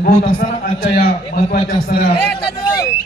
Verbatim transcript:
बहुत असताना आजच्या या महत्वाच्या असणाऱ्या